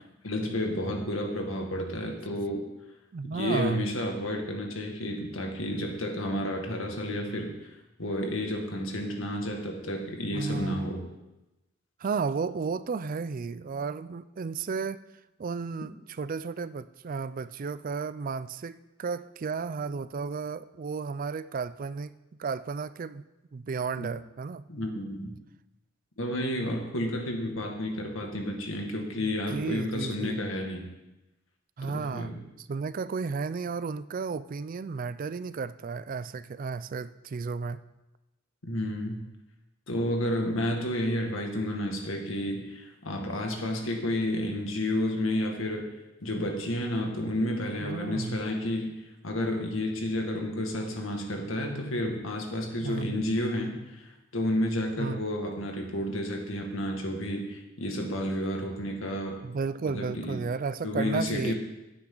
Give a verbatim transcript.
Health पे बहुत बुरा प्रभाव पड़ता है। तो ये हाँ, हमेशा अवॉइड करना चाहिए कि ताकि जब तक हमारा अठारह साल या फिर वो एज ऑफ कंसेंट ना आ जाए तब तक ये सब ना हो। हम्म, हाँ वो वो तो है ही। और इनसे उन छोटे छोटे बच, अ, बच्चियों का मानसिक का क्या हाल होता होगा, वो हमारे काल्पनिक कल्पना के बियॉन्ड है है ना। हम्म। और वही, और खुल करके भी बात नहीं कर पाती बच्चियां क्योंकि यहाँ जी कोई उनका जी जी। सुनने का है नहीं। तो फिर हाँ, सुनने का कोई है नहीं और उनका ओपिनियन मैटर ही नहीं करता है ऐसे ऐसे चीज़ों में। हम्म। तो अगर मैं तो यही एडवाइस दूंगा ना इस पे कि आप आसपास के कोई एनजीओज में या फिर जो बच्चियां हैं ना तो उनमें पहले अवेयरनेस हम्म फैलाएं कि अगर ये चीज़ अगर उनके साथ समाज करता है तो फिर आसपास के जो हम्म एनजीओ हैं तो उनमें जाकर हम्म, वो अपना रिपोर्ट दे सकती हैं, अपना जो भी ये सब बाल विवाह रोकने का बिल्कुल मतलब बिल्कुल यार, ऐसा जो भी करना चाहिए। इनिशिएटिव